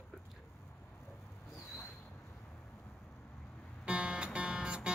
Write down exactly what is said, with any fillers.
(no speech)